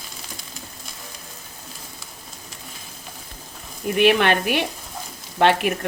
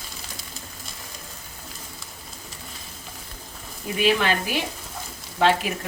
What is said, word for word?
இதே மாதிரி பாக்கி இருக்கிற